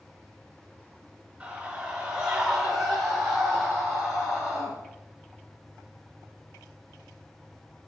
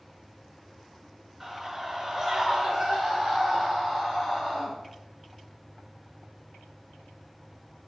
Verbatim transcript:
(no speech)